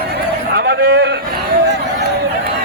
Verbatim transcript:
আমাদের